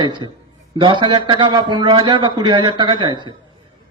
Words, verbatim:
চাইছে, দশ হাজার টাকা বা পনেরো হাজার বা কুড়ি হাজার টাকা চাইছে।